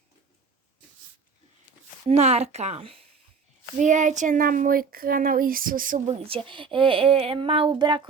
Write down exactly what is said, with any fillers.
Narka. Wbijajcie na mój kanał i subujcie. Mało brakuje.